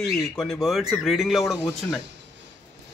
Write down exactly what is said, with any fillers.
కొన్ని birds breeding లో కూడా కూర్చున్నాయి.